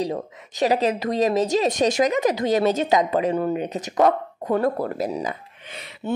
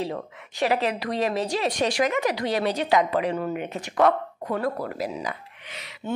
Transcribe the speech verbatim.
ছিল, সেটাকে ধুয়ে মেজে শেষ হয়ে গেছে, ধুয়ে মেজে তারপরে নুন রেখেছে, কখনো করবেন না।